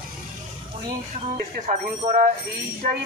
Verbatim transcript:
উনি শুধু দেশকে স্বাধীন করা এইটাই